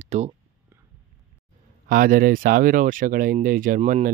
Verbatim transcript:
ಆದರೆ ಸಾವಿರ ವರ್ಷಗಳ ಹಿಂದೆ ಜರ್ಮನ್ನಲ್ಲಿ